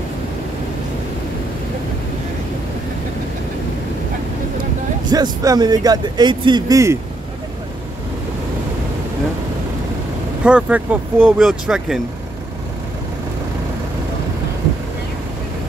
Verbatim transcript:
Yes, family, they got the A T V. Yeah. Perfect for four-wheel trekking.